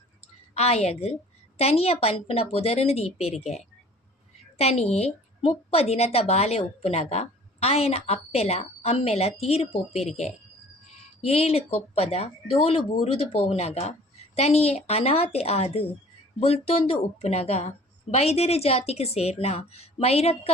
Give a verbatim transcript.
ఆయగు ತನಿಯ ಪನ್ಪುನ ಪೊದರುನು ದೀಪೆರಿಗೆ. ತನಿಯೇ ಮುಪ್ಪ ದಿನದ ಬಾಲೆ ಉಪ್ಪುನಗ ಆಯನ ಅಪ್ಪೆಲ ಅಮ್ಮೆಲ ತೀರು ಪೋಪೆರಿಗೆ. ಏಳು ಕೊಪ್ಪದ ದೋಲು ಬೂರುದು ಪೋವುನಗ ತನಿಯೇ ಅನಾಥೆ ಆದು ಬುಲ್ತೊಂದು ಉಪ್ಪುನಗ ಬೈದೆರೆ ಜಾತಿಗೆ ಸೇರ್ನ ಮೈರಕ್ಕ